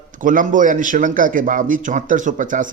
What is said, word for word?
कोलंबो यानी श्रीलंका के बाद भी चौहत्तर सौ पचास